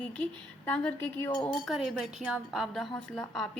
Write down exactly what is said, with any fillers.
कि ਤਾਂ ਕਰਕੇ ਕਿ ਉਹ ਘਰੇ ਬੈਠੀਆਂ ਆਪਦਾ ਹੌਸਲਾ ਆਪ